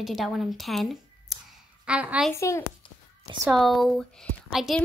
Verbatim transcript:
I did that when I'm ten. And I think, so I did